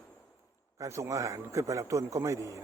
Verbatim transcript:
การส่งอาหารขึ้นไปลำต้นก็ไม่ดี